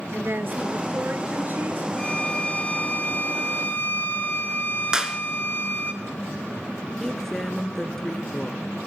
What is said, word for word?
And then stop record countries. Eat salmon country four.